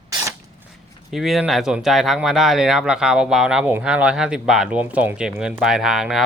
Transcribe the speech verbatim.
พี่ๆท่านไหนสนใจทักมาได้เลยนะครับราคาเบาๆนะครับผมห้าร้อยห้าสิบบาทรวมส่งเก็บเงินปลายทางนะครับ